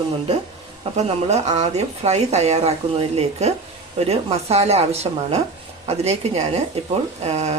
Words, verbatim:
ുന്നുണ്ട്. അപ്പോൾ നമ്മൾ ആദ്യം ഫ്രൈ തയ്യാറാക്കുന്നതിലേക്ക് ഒരു മസാല ആവശ്യമാണ്. അതിലേക്ക് ഞാൻ ഇപ്പോൾ